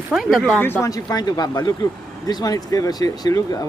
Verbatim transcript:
Find look, the look, Bamba. This one she find the Bamba. Look, look. This one is clever. She, she look. Uh,